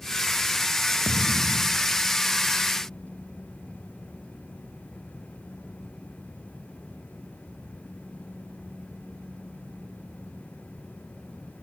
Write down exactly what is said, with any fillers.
(no speech)